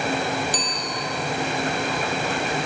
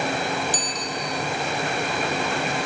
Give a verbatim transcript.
(no speech)